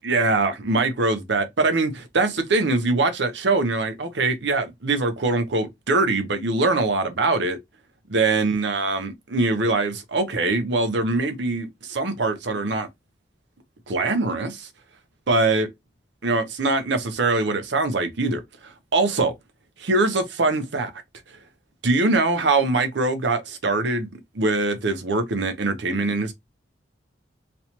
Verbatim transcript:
Yeah, Mike bet. But I mean, that's the thing is you watch that show and you're like, okay, yeah, these are quote unquote dirty, but you learn a lot about it. Then um, you realize, okay, well, there may be some parts that are not glamorous, but you know, it's not necessarily what it sounds like either. Also, here's a fun fact. Do you know how Mike Rowe got started with his work in the entertainment industry?